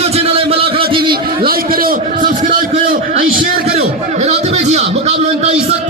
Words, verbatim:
Channel है Malakhra TV, like करो, subscribe करो, शेयर करो। मुकाबलो इंतहाई सख्त